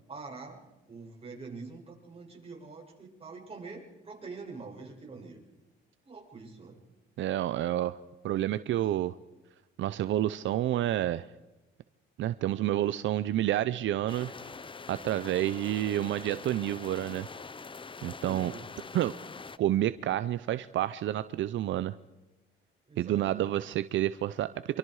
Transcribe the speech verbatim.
parar o veganismo para tomar antibiótico e tal, e comer proteína animal, veja que ironia. Louco isso, né? É, é, o problema é que o, nossa evolução é, né? Temos uma evolução de milhares de anos através de uma dieta onívora, né? Então, Sim, comer carne faz parte da natureza humana. E do nada exatamente. você querer forçar. É porque